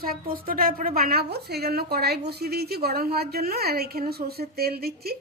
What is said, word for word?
শাক পোস্তটা এরপরে বানাবো, সেই জন্য কড়াই বসিয়ে দিয়েছি গরম হওয়ার জন্য। আর এখানে সরষের তেল দিচ্ছি।